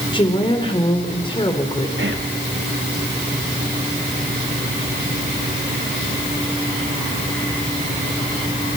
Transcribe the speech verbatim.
She ran home in terrible grief.